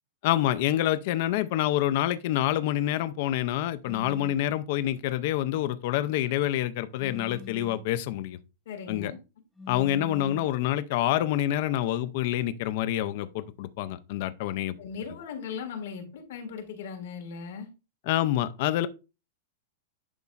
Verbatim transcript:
ஆமா. எங்கள வச்சு என்னன்னா, இப்ப நான் ஒரு நாளைக்கு நாலு மணி நேரம் போனேன்னா, இப்ப நாலு மணி நேரம் போய் நிக்கிறதே வந்து ஒரு தொடர்ந்த இடைவேளை இருக்கிறப்ப தான் என்னால தெளிவா பேச முடியும், சரிங்க. அங்க. அவங்க என்ன பண்ணுவாங்கன்னா, ஒரு நாளைக்கு ஆறு மணி நேரம் நான் வகுப்புகள்லயே நிக்கிற மாரி அவங்க போட்டு குடுப்பாங்க, அந்த அட்டவணைய போட்டு. நிறுவனங்கள்லாம் நம்மள எப்படி பயன்படுத்திக்கிறாங்க இல்ல? ஆமா. அதுல